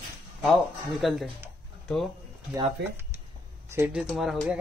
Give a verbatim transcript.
आओ निकलते। तो यहाँ पे सेठ जी तुम्हारा हो गया।